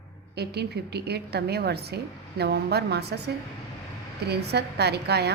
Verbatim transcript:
eighteen fifty eight तमे वर्षे नवंबर मासस्य त्रिंशत् तारिकायां